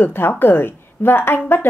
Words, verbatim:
được tháo cởi và anh bắt đầu